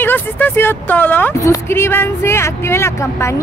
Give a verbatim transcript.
Amigos, esto ha sido todo. Suscríbanse, activen la campanita.